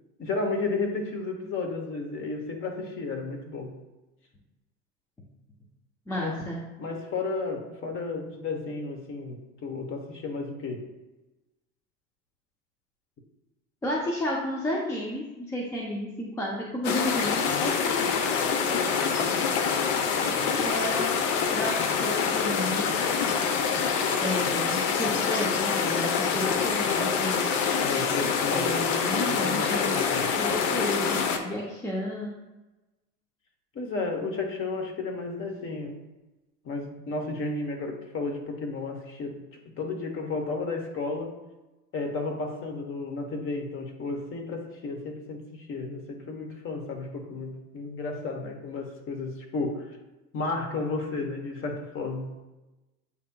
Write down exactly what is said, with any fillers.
Geralmente ele repetia os episódios às vezes, aí eu sempre assistia, era muito bom. Massa. Mas fora, fora de desenho, assim, tu, tu assistia mais o quê? Eu assisti alguns animes, não sei se anime se enquadra como anime. Jack Chan. Pois é, o Jack Chan eu acho que ele é mais desenho. Mas, nossa, de anime, agora que tu falou de Pokémon, eu assistia, tipo, todo dia que eu voltava da escola, é, tava passando do- na T V, então, tipo, eu sempre assistia, sempre, sempre assistia. Eu sempre fui muito fã, sabe, de Pokémon. Engraçado, né, como essas coisas, tipo, marcam você, né, de certa forma.